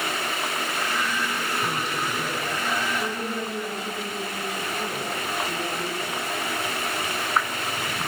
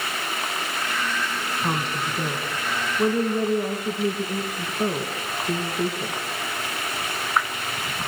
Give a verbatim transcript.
Conscious death, wondering whether I should make it reach the toe to your creature.